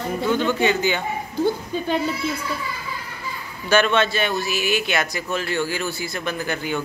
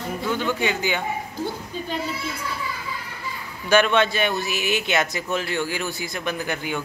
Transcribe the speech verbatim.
दूध बखेर दिया। दूध पे पैर लग गया इसका। दरवाजा है उसी एक हाथ से खोल रही होगी, उसी से बंद कर रही होगी।